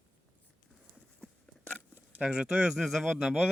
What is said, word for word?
Także to jest niezawodna woda.